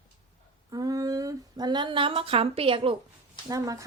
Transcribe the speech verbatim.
อืมวันนั้นน้ำมะขามเปียกลูกน้ำมะขาม